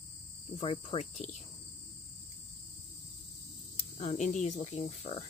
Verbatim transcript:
very pretty. Um, Indy is looking for